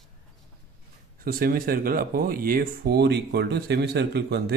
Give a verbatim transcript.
So semicircle அப்போ A four equal to semicircle க்கு வந்து